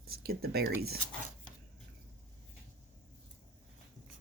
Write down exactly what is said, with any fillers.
Let's get the berries.